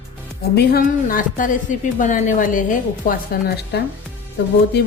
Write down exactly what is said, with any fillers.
अभी हम नाश्ता रेसिपी बनाने वाले हैं, उपवास का नाश्ता। तो बहुत ही